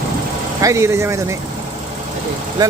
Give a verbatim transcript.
ขายดีเลยใช่ไหมตัวนี้แล้ว